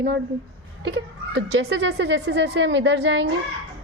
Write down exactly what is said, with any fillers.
Not भी, ठीक है। तो जैसे जैसे जैसे जैसे हम इधर जाएंगे